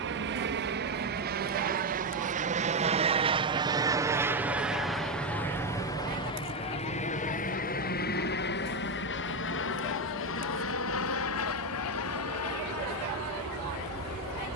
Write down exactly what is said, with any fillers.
(no speech)